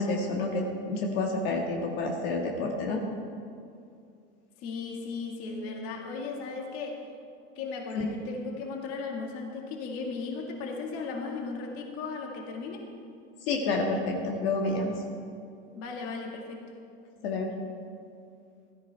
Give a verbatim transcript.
eso, ¿no? Que se pueda sacar el tiempo para hacer deporte, ¿no? Sí, sí, sí, es verdad. Oye, ¿sabes qué? Que me acordé que tengo que montar el almuerzo antes que llegue mi hijo. ¿Te parece si hablamos en un ratico a lo que termine? Sí, claro, perfecto. Luego me llamas. Vale, vale, perfecto. Hasta luego.